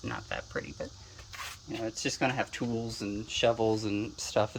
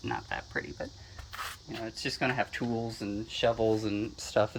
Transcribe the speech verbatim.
not that pretty, but you know, it's just going to have tools and shovels and stuff.